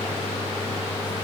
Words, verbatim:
(no speech)